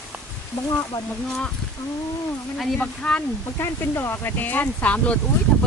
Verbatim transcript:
บะเงาะบะเงาะอ๋ออันนี้บักท่านบักท่านเป็นดอกแหละเด้ท่านสามรสอุ้ย